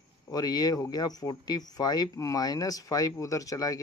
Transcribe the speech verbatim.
और ये हो गया फोर्टी फाइव माइनस फाइव उधर चला गया